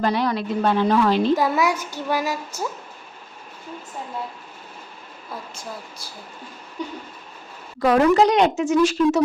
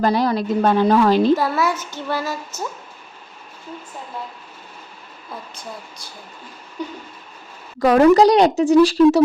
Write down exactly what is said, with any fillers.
বানাই, অনেকদিন বানানো হয়নি। তামাজ কি বানাচ্ছে? Fruit salad. আচ্ছা আচ্ছা। গরমকালের একটা জিনিস কিন্তু